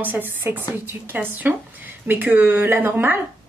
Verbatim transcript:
cette sexification, mais que la normale,